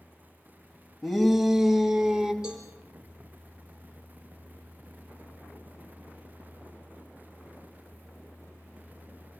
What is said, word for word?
(no speech)